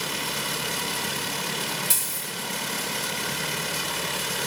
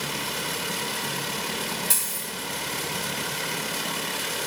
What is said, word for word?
(no speech)